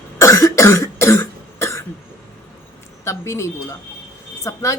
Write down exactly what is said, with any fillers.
तब भी नहीं बोला। सपना